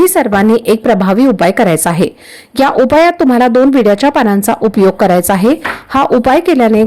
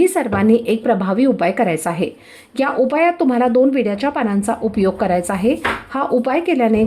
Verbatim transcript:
सर्वांनी एक प्रभावी उपाय करायचा आहे। या उपायात तुम्हाला दोन विड्याच्या पानांचा उपयोग करायचा आहे। हा उपाय केल्याने